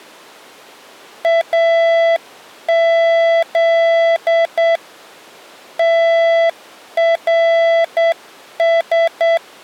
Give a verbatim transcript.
(no speech)